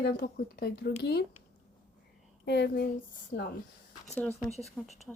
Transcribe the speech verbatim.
Jeden pokój, tutaj drugi. Więc no, zaraz nam się skończy czas.